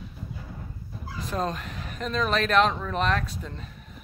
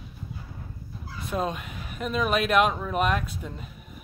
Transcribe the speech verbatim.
So, and they're laid out relaxed, and